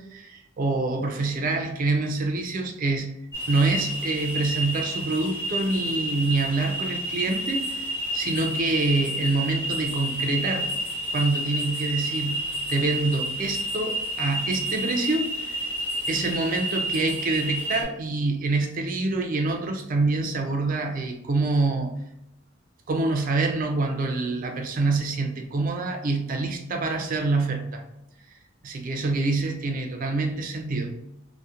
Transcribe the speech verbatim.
o, o profesionales que venden servicios es, no es eh, presentar su producto ni, ni hablar con el cliente, sino que el momento de concretar, cuando tienen que decir te vendo esto a este precio, es el momento que hay que detectar, y en este libro y en otros también se aborda eh, cómo, cómo no saber, ¿no?, cuando el, la persona se siente cómoda y está lista para hacer la oferta. Así que eso que dices tiene totalmente sentido.